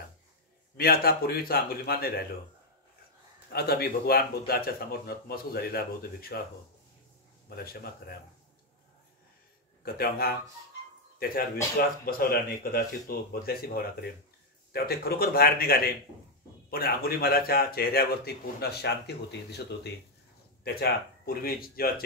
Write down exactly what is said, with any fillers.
मी आता पूर्वीचा अंगुलिमाल नाही राहिलो. आता मी भगवान बुद्धाच्या समोर नतमस्तक झालेला बौद्ध भिक्षू आहो. मला क्षमा करा. का तेव्हा त्याच्यावर विश्वास बसवल्याने कदाचित तो बदल्याची भावना करेल. तेव्हा ते खरोखर बाहेर निघाले. पण अंगुलिमालाच्या चेहऱ्यावरती पूर्ण शांती होती, दिसत होती. त्याच्या पूर्वी जेव्हा